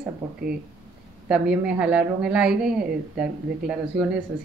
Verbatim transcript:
porque también me jalaron el aire, eh, declaraciones así